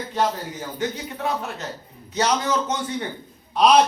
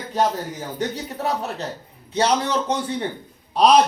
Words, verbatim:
क्या पहन के जाऊं? देखिए कितना फर्क है क्या में और कौन सी में। आज